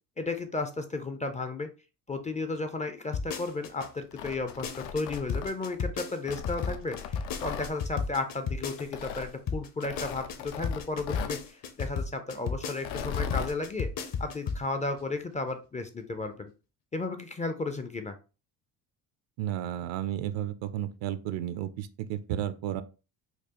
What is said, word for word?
এটা কিন্তু আস্তে, আস্তে ঘুমটা ভাঙবে। প্রতিনিয়ত যখন এই কাজটা করবেন, আপনার কিন্তু এই অভ্যাসটা তৈরি হয়ে যাবে এবং এক্ষেত্রে আপনার রেস্টটাও থাকবে। তখন দেখা যাচ্ছে আপনি আটটার দিকে উঠে কিন্তু আপনার একটা ফুরফুরা একটা ভাব কিন্তু থাকবে। পরবর্তীতে দেখা যাচ্ছে আপনার অবসরে একটু সময় কাজে লাগিয়ে আপনি খাওয়া-দাওয়া করে কিন্তু আবার রেস্ট নিতে পারবেন। এভাবে কি খেয়াল করেছেন কিনা? না, আমি এভাবে কখনো খেয়াল করিনি। অফিস থেকে ফেরার পর